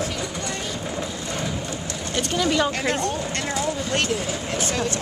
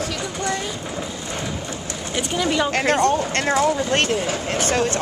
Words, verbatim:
It's gonna be all crazy. And they're all and they're all related, and so it's